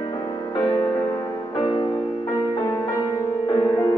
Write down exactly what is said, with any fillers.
(no speech)